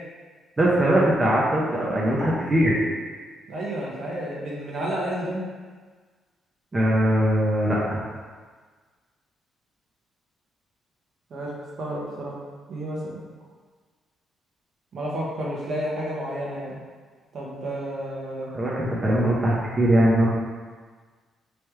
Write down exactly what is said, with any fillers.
ده السبب انت قعدت اجوبة كتير. ايوه مش عارف، بن- بنعلق على اسبانيا. آه لا. مش مستغرب بصراحه، ايه مثلا؟ ما افكر مش لاقي حاجه معينه يعني. طب آه، خلي بالك انت تقريبا قلت حاجات كتير يعني برضه.